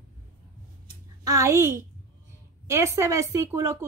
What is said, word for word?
Ahí, ese versículo que